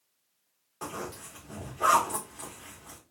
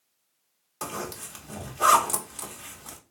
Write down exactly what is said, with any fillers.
(no speech)